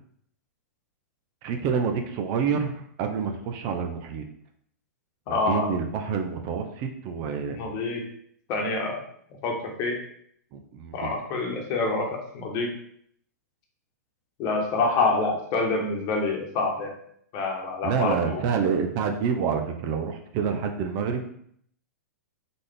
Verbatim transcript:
في كده مضيق صغير قبل ما تخش على المحيط، ما بين اه البحر المتوسط و مضيق. ثانية أفكر فيه. م- آه كل الأسئلة بروح نفس المضيق. لا الصراحة لا، السؤال ده بالنسبة لي صعب يعني. ما ما لا لا لا، برضه. سهل، انت هتجيبه على فكرة لو رحت كده لحد المغرب.